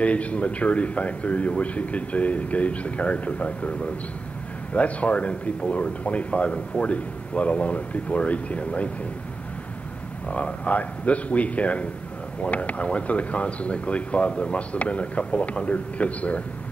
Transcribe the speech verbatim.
Gauge the maturity factor, you wish you could gauge the character factor, but it's, that's hard in people who are twenty-five and forty, let alone if people are eighteen and nineteen. Uh, I, this weekend, uh, when I, I went to the Consummate Glee Club, there must have been a couple of hundred kids there.